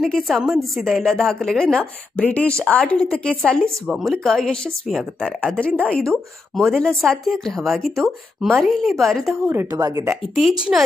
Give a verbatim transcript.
ಗೆ ಸಂಬಂಧಿಸಿದ ಎಲ್ಲ ದಾಖಲೆಗಳನ್ನು ಬ್ರಿಟಿಷ್ ಆಡಳಿತಕ್ಕೆ ಸಲ್ಲಿಸುವ ಮೂಲಕ ಯಶಸ್ವಿಯಾಗುತ್ತಾರೆ. ಆದ್ದರಿಂದ ಇದು ಮೊದಲ ಸತ್ಯಾಗ್ರಹವಾಗಿದ್ದು ಮರೆಯಲೇಬಾರದ ಹೋರಾಟವಾಗಿದೆ. ಇತ್ತೀಚಿನ